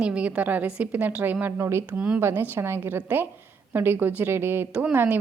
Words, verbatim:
ನೀವು ಈ ಥರ ರೆಸಿಪಿನ ಟ್ರೈ ಮಾಡಿ ನೋಡಿ, ತುಂಬಾ ಚೆನ್ನಾಗಿರುತ್ತೆ. ನೋಡಿ ಗೊಜ್ಜು ರೆಡಿ ಆಯಿತು. ನಾನು